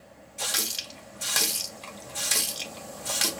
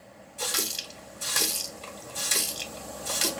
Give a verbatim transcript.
(no speech)